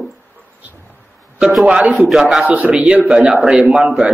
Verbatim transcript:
Kecuali sudah kasus real banyak preman, banyak